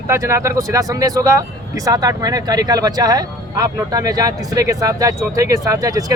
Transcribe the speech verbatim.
जनता जनार्दन को सीधा संदेश होगा कि सात आठ महीने कार्यकाल बचा है, आप नोटा में जाए, तीसरे के साथ जाए, चौथे के साथ जाए, जिसके